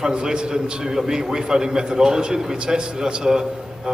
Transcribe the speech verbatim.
translated into a meat wayfinding methodology that we tested at a